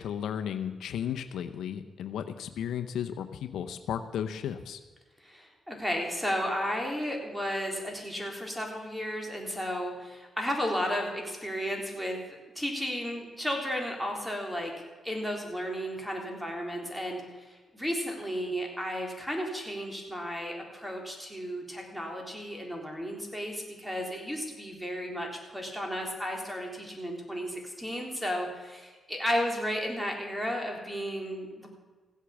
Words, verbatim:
to learning changed lately, and what experiences or people sparked those shifts? Okay, so I was a teacher for several years, and so I have a lot of experience with teaching children and also like in those learning kind of environments. And recently, I've kind of changed my approach to technology in the learning space because it used to be very much pushed on us. I started teaching in twenty sixteen, so I was right in that era of being